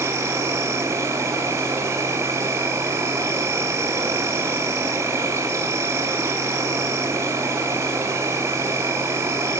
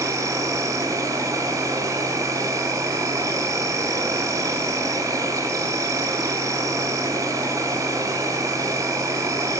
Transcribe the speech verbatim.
(no speech)